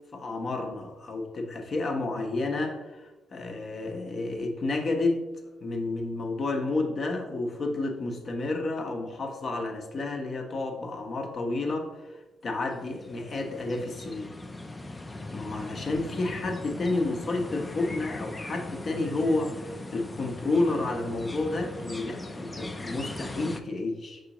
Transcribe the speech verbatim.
في أعمارنا أو تبقى فئة معينة آه، اتنجدت من من موضوع الموت ده وفضلت مستمرة أو محافظة على نسلها، اللي هي تقعد بأعمار طويلة تعدي مئات آلاف السنين. ما علشان في حد تاني مسيطر فوقنا أو حد تاني هو الكنترولر على الموضوع ده، لا، مستحيل تعيش.